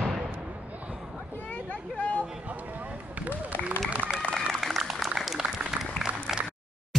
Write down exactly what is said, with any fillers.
Okay, thank you.